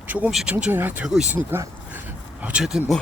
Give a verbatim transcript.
조금씩 천천히 되고 있으니까 어쨌든 뭐